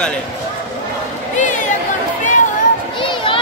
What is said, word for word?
Vale.